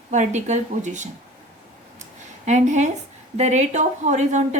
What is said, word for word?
vertical position, and hence the rate of horizontal